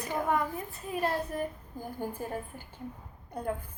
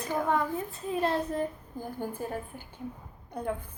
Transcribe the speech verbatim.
słowa więcej razy, nie więcej razy z Rkiem. Love.